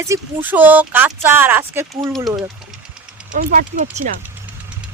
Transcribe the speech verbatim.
কুশো কাঁচা আর আজকের কুলগুলো দেখো আমি পারতে পারছি না।